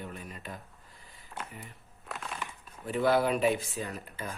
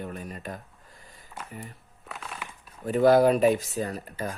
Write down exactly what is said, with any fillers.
കേട്ടാ. ഒരു ഭാഗം ടൈപ്പ് സി ആണ് കേട്ടാ.